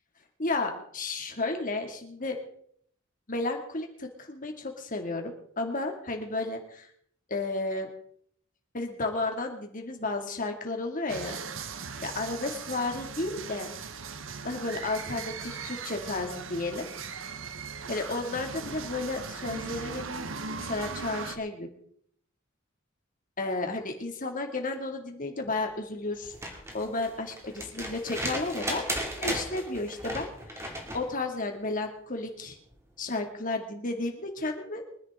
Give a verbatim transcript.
Ya şöyle şimdi melankolik takılmayı çok seviyorum ama hani böyle e, hani damardan dediğimiz bazı şarkılar oluyor ya. Ya arabesk vari değil de daha böyle alternatif Türkçe tarzı diyelim. Hani onlarda bile böyle sözleri mesela Çağrı Şengül. E, hani insanlar genelde onu dinleyince bayağı üzülür. Olmayan aşk acısını bile çekerler ya. İşlemiyor işte ben. O tarz yani melankolik şarkılar dinlediğimde kendimi